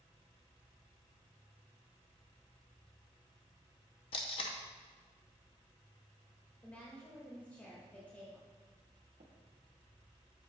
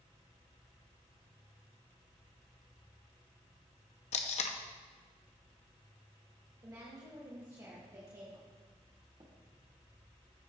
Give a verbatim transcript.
The manager was in his chair at the big table.